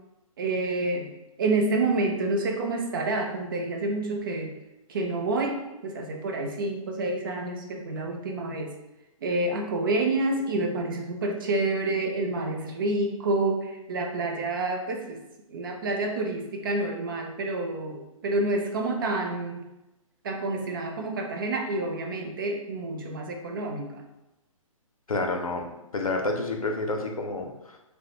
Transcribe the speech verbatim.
Eh, en este momento no sé cómo estará, como te dije hace mucho que, que no voy, pues hace por ahí cinco o seis años que fue la última vez eh, a Coveñas y me pareció súper chévere, el mar es rico, la playa pues es una playa turística normal, pero, pero no es como tan, tan congestionada como Cartagena y obviamente mucho más económica. Claro, no. Pues la verdad yo sí prefiero así como